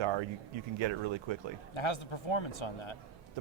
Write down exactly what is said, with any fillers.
are, you, you can get it really quickly. Now, how's the performance on that? The